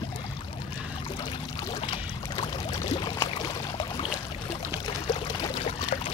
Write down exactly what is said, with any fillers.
(no speech)